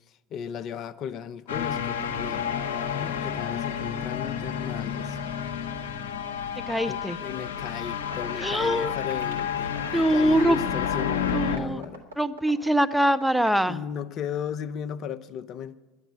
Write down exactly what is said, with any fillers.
eh, la llevaba colgada en el cuello, así que también te caes así como infernales. ¿Te caíste? Y, y me caí, pero me caí de frente. No, romp... no, rompiste la cámara. No quedó sirviendo para absolutamente